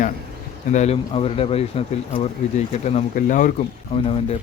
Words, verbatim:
എന്തായാലും അവരുടെ പരീക്ഷണത്തിൽ അവർ വിജയിക്കട്ടെ. നമുക്കെല്ലാവർക്കും അവനവൻ്റെ